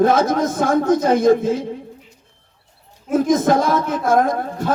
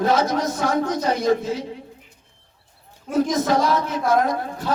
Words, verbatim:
राज्य में शांति चाहिए थी, उनकी सलाह के कारण